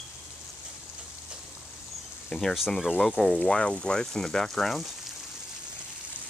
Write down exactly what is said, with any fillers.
You can hear some of the local wildlife in the background.